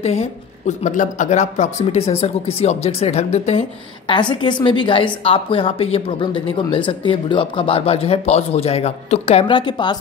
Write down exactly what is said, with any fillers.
हैं, उस मतलब अगर आप प्रॉक्सिमिटी सेंसर को किसी ऑब्जेक्ट से ढक देते हैं, ऐसे केस में भी गाइस आपको यहाँ पे ये प्रॉब्लम देखने को मिल सकती है। वीडियो आपका बार बार जो है पॉज हो जाएगा। तो कैमरा के पास